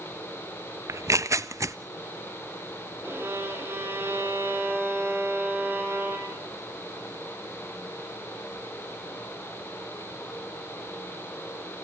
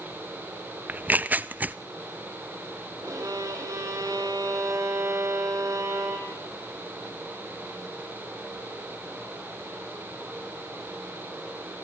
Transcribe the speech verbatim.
(no speech)